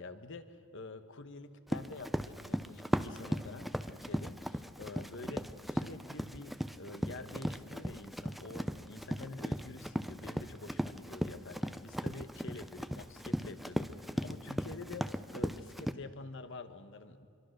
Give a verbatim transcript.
Ya bir de e, kuryelik ben de yaptım. Böyle sürekli bir yer değişikliği de insan. O insan kendini özgür hissediyor. Benim de çok hoşuma gidiyor yaparken. Biz tabii şeyle yapıyoruz, bisikletle yapıyoruz. Ama Türkiye'de de bisikletle yapanlar vardı. Onların